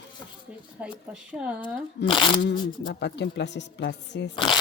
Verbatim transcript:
Street high pa siya. Mm-mm. Dapat yung pluses pluses.